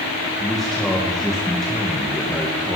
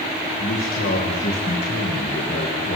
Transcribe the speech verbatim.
This club is just continuing to get very close.